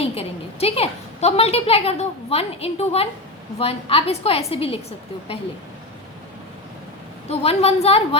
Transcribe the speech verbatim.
नहीं करेंगे, ठीक है। तो अब मल्टीप्लाई कर दो, वन इंटू वन वन, आप इसको ऐसे भी लिख सकते हो पहले, तो वन वन जार वन